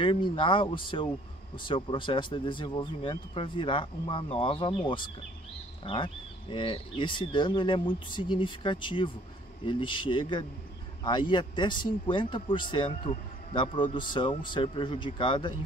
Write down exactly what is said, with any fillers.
terminar o seu, o seu processo de desenvolvimento para virar uma nova mosca, tá? É, esse dano ele é muito significativo, ele chega aí até cinquenta por cento da produção ser prejudicada em